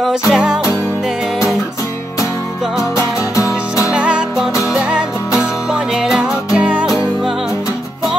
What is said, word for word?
goes down into the light. There's a map on the land, the place you pointed out.